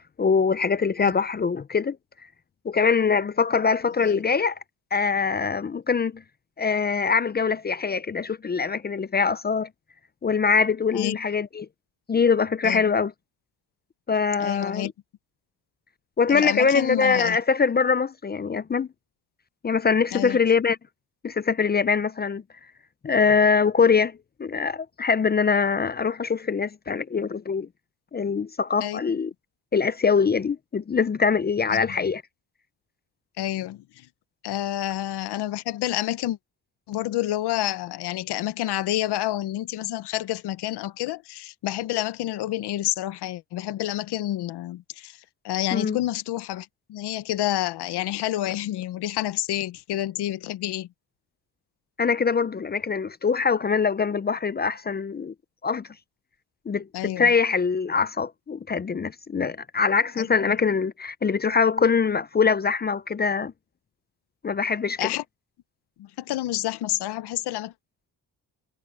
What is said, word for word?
والحاجات اللي فيها بحر وكده. وكمان بفكر بقى الفترة اللي جاية آه ممكن آه أعمل جولة سياحية كده، أشوف الأماكن اللي فيها آثار والمعابد أيوة والحاجات دي. دي تبقى فكرة حلوة أوي. ف... أيوة هي وأتمنى كمان إن أنا الأماكن أسافر برا مصر، يعني أتمنى يعني مثلا نفسي أسافر أيوة اليابان. نفسي أسافر اليابان مثلا آه وكوريا. آه، أحب إن أنا أروح أشوف الناس بتعمل إيه، وأشوف الثقافة أيوة ال- الآسيوية دي، الناس بتعمل إيه على الحقيقة. أيوة آه أنا بحب الأماكن برضو اللي هو يعني كأماكن عادية بقى، وإن أنت مثلا خارجة في مكان أو كده. بحب الأماكن الأوبن إير الصراحة، يعني بحب الأماكن آه يعني تكون مم. مفتوحة. بحس إن هي كده يعني حلوة يعني مريحة نفسيا كده. أنت بتحبي إيه؟ أنا كده برضو الأماكن المفتوحة، وكمان لو جنب البحر يبقى أحسن وأفضل. بت- أيوة بتريح الأعصاب وبتهدي النفس، لا- على عكس مثلا أيوة الأماكن ال- اللي بتروحها بتكون مقفولة وزحمة وكده، ما بحبش آه، كده. حتى حتى لو مش زحمة الصراحة، بحس الأماكن